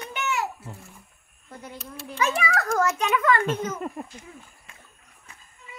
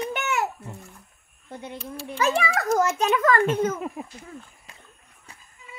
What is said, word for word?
കുതിരയ്ക്ക് മുടി. അയ്യോ അച്ഛനെ ഫോൺ